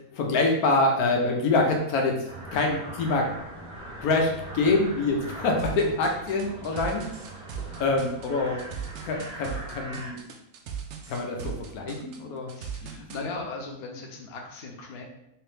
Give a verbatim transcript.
Vergleichbar, äh, beim Klimaschutz hat es keinen Klimacrash gegeben, wie jetzt bei den Aktien wahrscheinlich. Ähm, oder kann, kann, kann, kann man das so vergleichen? Oder? Naja, also wenn es jetzt ein Aktiencrash